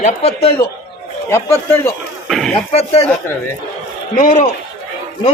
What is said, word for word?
ಎಪ್ಪತ್ತೈದು ಎಪ್ಪತ್ತೈದು ಎಪ್ಪತ್ತೈದು ನೂರು